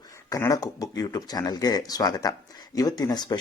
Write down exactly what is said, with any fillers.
Kannada cook book YouTube ಚಾನೆಲ್ಗೆ ಸ್ವಾಗತ. ಇವತ್ತಿನ ಸ್ಪೆಷಲ್